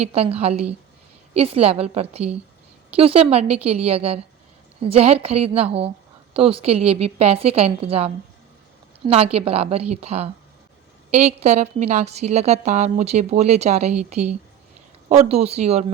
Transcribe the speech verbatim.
की तंगहाली इस लेवल पर थी कि उसे मरने के लिए अगर जहर खरीदना हो तो उसके लिए भी पैसे का इंतज़ाम ना के बराबर ही था। एक तरफ मीनाक्षी लगातार मुझे बोले जा रही थी और दूसरी ओर